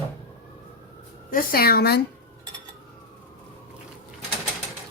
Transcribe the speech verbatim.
the salmon.